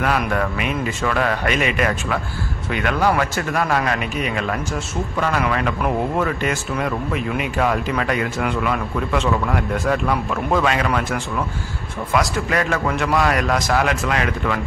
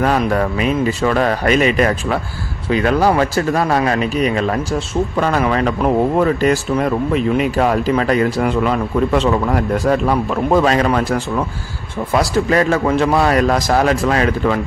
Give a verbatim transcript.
தான் அந்த மெயின் டிஷ்ஷோட ஹைலைட்டே ஆக்சுவலாக. ஸோ இதெல்லாம் வச்சுட்டு தான் நாங்கள் அன்றைக்கி எங்கள் லஞ்சை சூப்பராக நாங்கள் வாங்கிட்டு போனோம். ஒவ்வொரு டேஸ்ட்டுமே ரொம்ப யூனிக்காக அல்டிமேட்டாக இருந்துச்சுன்னு சொல்லுவோம். எனக்கு குறிப்பாக சொல்ல போனால் அந்த டெசர்ட்லாம் ரொம்ப பயங்கரமாக இருந்துச்சுன்னு சொல்லுவோம். ஸோ ஃபஸ்ட்டு பிளேட்டில் கொஞ்சமாக எல்லா சாலட்ஸ்லாம் எடுத்துகிட்டு வந்துட்டு